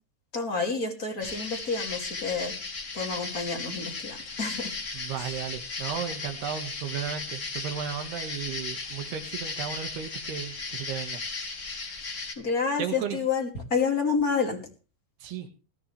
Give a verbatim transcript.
Estamos ahí, yo estoy recién investigando, así que podemos acompañarnos investigando. Vale, vale. No, encantado completamente. Súper buena onda y mucho éxito en cada uno de los proyectos que, que se te vengan. Ya, pues, Gracias, tú Connie. igual. Ahí hablamos más adelante. Sí.